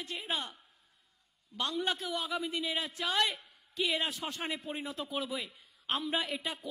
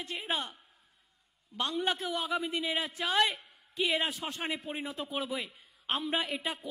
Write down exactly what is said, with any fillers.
এরা বাংলাকেও আগামী দিনে এরা চায় কি এরা শ্মশানে পরিণত করবে। আমরা এটা